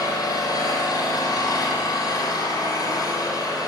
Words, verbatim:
(no speech)